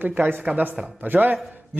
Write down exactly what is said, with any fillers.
clicar e se cadastrar, tá joia?